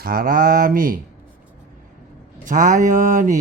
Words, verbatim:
사람이 자연이